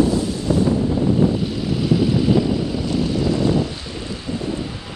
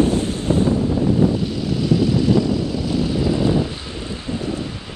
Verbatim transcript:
(no speech)